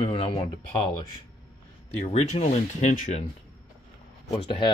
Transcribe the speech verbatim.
When I wanted to polish. The original intention was to have